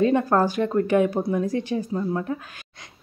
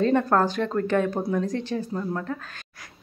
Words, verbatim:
నాకు ఫాస్ట్గా క్విక్గా అయిపోతుంది అనేసి ఇచ్చేస్తున్నాను అనమాట.